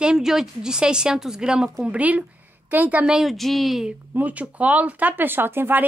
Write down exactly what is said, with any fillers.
Tem de, de seiscentos gramas com brilho. Tem também o de multicolor, tá, pessoal? Tem variedade.